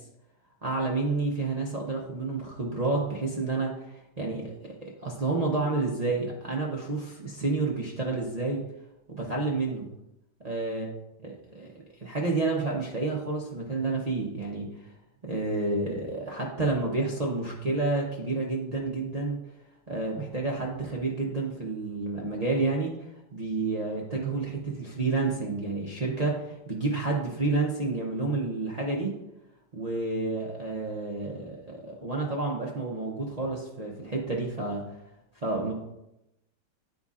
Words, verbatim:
اعلى مني، فيها ناس اقدر اخد منهم خبرات بحيث ان انا يعني، اصل هو الموضوع عامل ازاي، انا بشوف السينيور بيشتغل ازاي وبتعلم منه. آه، آه، الحاجه دي انا مش مش لاقيها خالص في المكان اللي انا فيه يعني. آه، حتى لما بيحصل مشكله كبيره جدا جدا آه، محتاجه حد خبير جدا في المجال يعني، بيتجهوا لحته الفريلانسنج. يعني الشركه بتجيب حد فريلانسنج يعمل لهم الحاجه دي، و آه، وانا طبعا مبقاش مو- موجود خالص في في الحته دي. ف ف